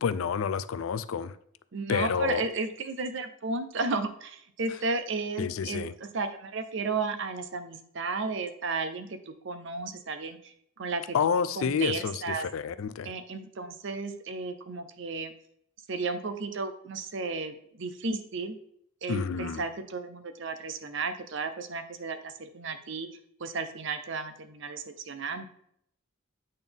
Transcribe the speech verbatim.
Pues no, no las conozco, No, pero e pero es que ese es el punto. Este sí, es sí, es, sí. o sea, yo me refiero a a las amistades, a alguien que tú conoces, a alguien con la que tú Oh, sí, eso es conversas. diferente. Eh, entonces, eh, como que sería un poquito, no sé, difícil el Ujú. pensar que todo el mundo te va a traicionar, que todas las personas que se a acerquen a ti, pues, al final te van a terminar decepcionando.